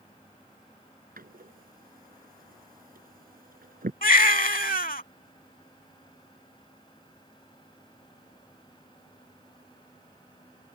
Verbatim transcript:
(no speech)